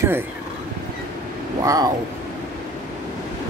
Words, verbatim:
Okay. Wow.